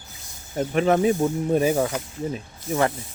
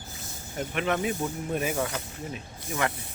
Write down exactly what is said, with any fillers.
เพิ่นว่ามีบุญมื้อใดก่อนครับอยู่นี่อยู่วัด